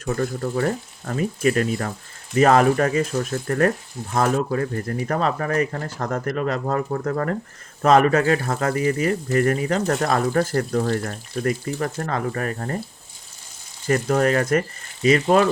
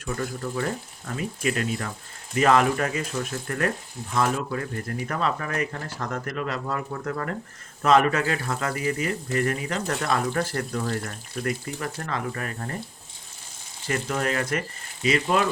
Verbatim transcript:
ছোট ছোট করে আমি কেটে নিতাম। দিয়ে আলুটাকে সর্ষের তেলে ভালো করে ভেজে নিতাম। আপনারা এখানে সাদা তেলও ব্যবহার করতে পারেন। তো আলুটাকে ঢাকা দিয়ে দিয়ে ভেজে নিতাম যাতে আলুটা সেদ্ধ হয়ে যায়। তো দেখতেই পাচ্ছেন আলুটা এখানে সেদ্ধ হয়ে গেছে। এরপর